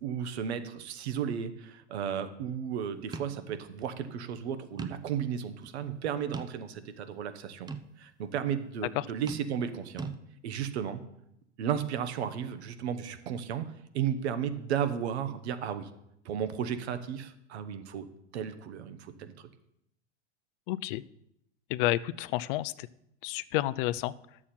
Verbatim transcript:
ou se mettre s'isoler, heu, ou heu, des fois ça peut être boire quelque chose ou autre, ou la combinaison de tout ça nous permet de rentrer dans cet état de relaxation, nous permet de D'accord. de laisser tomber le conscient et justement, l'inspiration arrive justement du subconscient et nous permet d'avoir dire: «Ah oui, pour mon projet créatif, ah oui, il me faut telle couleur, il me faut tel truc». OK. Et bah, écoute, franchement, c'était super intéressant.